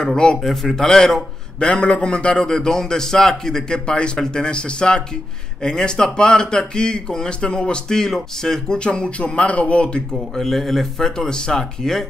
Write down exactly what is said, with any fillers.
Loco, el fritalero. Déjenme en los comentarios de dónde es Saki, de qué país pertenece Saki. En esta parte aquí, con este nuevo estilo, se escucha mucho más robótico el, el efecto de Saki, ¿eh?